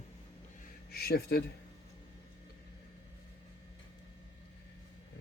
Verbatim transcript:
shifted.